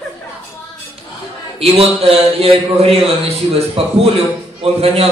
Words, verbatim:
И вот э, я Гавриила носилась по полю, он гонял